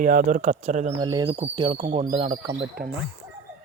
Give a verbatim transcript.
യാതൊരു കച്ചറ ഇതൊന്നുമല്ല, ഏത് കുട്ടികൾക്കും കൊണ്ട് നടക്കാൻ പറ്റുന്ന